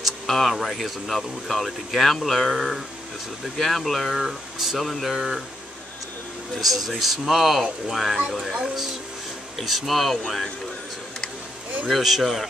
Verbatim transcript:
All right, here's another one. We call it the Gambler. This is the Gambler cylinder. This is a small wine glass. A small wine glass. Real sharp.